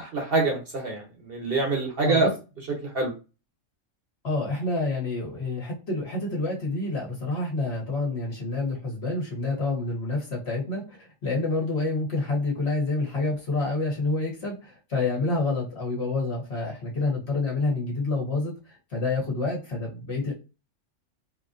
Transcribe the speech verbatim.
أحلى حاجة نفسها يعني، إن اللي يعمل آه الحاجة بُص بشكل حلو. آه، إحنا يعني آآ حتّة ال حتّة الوقت دي لأ، بصراحة إحنا طبعًا يعني شِلناها من الحسبان وشِلناها طبعًا من المنافسة بتاعتنا، لإن برضه إيه، ممكن حد يكون عايز يعمل حاجة بسرعة أوي عشان هو يكسب، فيعملها غلط أو يبوّظها، فإحنا كده هنضطر نعملها من جديد لو باظت، فده هياخد وقت، فده بقية